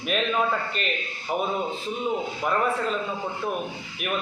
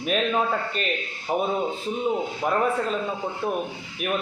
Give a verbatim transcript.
ಮೇಲ್ನೋಟಕ್ಕೆ ಅವರು ಸುಳ್ಳು ಭರವಸೆಗಳನ್ನು ಕೊಟ್ಟು ಇವತ್ತು